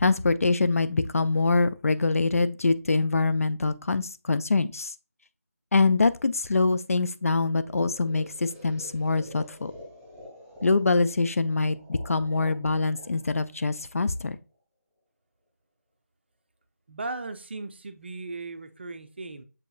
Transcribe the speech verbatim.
Transportation might become more regulated due to environmental cons- concerns. And that could slow things down but also make systems more thoughtful. Globalization might become more balanced instead of just faster. Balance seems to be a recurring theme.